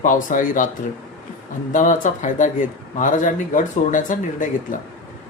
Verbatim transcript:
पावसाळी रात्र अंधाराचा फायदा घेत महाराजांनी गड सोडण्याचा निर्णय घेतला.